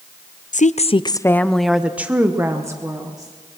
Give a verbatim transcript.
Seek Seek's family are the true ground squirrels.